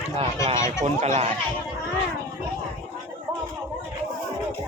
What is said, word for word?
หลากหลายคนกระหลาย